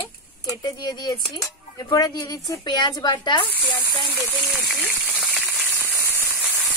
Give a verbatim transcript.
কেটে দিয়ে দিয়েছি। এরপরে দিয়ে দিচ্ছি পেঁয়াজ বাটা, পেঁয়াজটা আমি বেটে নিয়েছি।